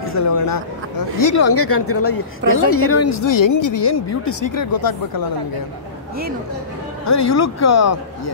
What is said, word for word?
ಹೋಗೋಣ. ಈಗಲೂ ಹಂಗೆ ಕಾಣ್ತಿರಲ್ಲ. ಎಲ್ಲ ಹೀರೋಯಿನ್ಸ್ದು ಹೆಂಗಿದೆ, ಏನು ಬ್ಯೂಟಿ ಸೀಕ್ರೆಟ್ ಗೊತ್ತಾಗ್ಬೇಕಲ್ಲ ನಮಗೆ. ಏನು ಅಂದರೆ ಯು ಲುಕ್